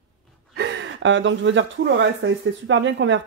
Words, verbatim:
Euh, donc je veux dire tout le reste, c'était super bien converti.